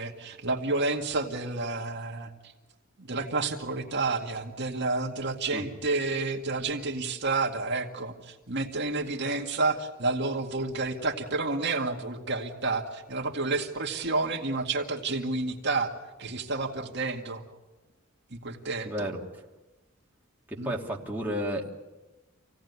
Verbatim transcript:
la violenza del, della classe proletaria, della, della, gente, della gente di strada, ecco, mettere in evidenza la loro volgarità, che però non era una volgarità, era proprio l'espressione di una certa genuinità che si stava perdendo in quel tempo. Vero. Che poi ha fatto pure